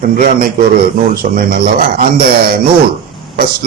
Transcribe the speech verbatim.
என்று அன்னைக்கு ஒரு நூல் சொன்னேன் அல்லவா, அந்த நூல் ஃபர்ஸ்ட்